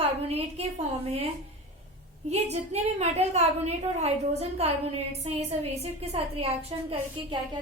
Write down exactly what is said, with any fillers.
Carbonate के form है। ये जितने भी मेटल कार्बोनेट और हाइड्रोजन कार्बोनेट्स हैं ये सब एसिड के साथ रिएक्शन करके क्या क्या